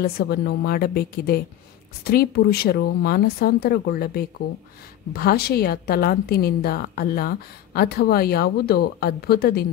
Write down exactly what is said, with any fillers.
ಕೆಲಸವನ್ನು ಮಾಡಬೇಕಿದೆ. ಸ್ತ್ರೀ ಪುರುಷರು ಮಾನಸಾಂತರಗೊಳ್ಳಬೇಕು. ಭಾಷೆಯ ತಲಾಂತಿನಿಂದ ಅಲ್ಲ, ಅಥವಾ ಯಾವುದೋ ಅದ್ಭುತದಿಂದ